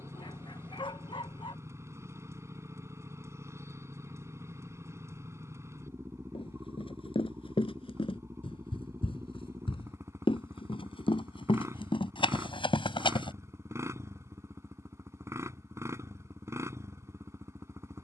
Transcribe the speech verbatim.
(no speech)